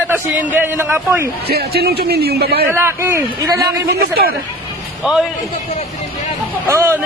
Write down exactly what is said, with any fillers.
Ito sinindi yun ng apoy. Sin sinong sumindi yung babae? Ilalaki. Ilalaki. Yung conductor. Oh, oh.